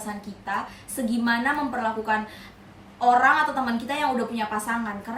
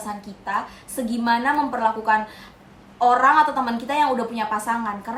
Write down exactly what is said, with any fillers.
kita segimana memperlakukan orang atau teman kita yang udah punya pasangan. Karena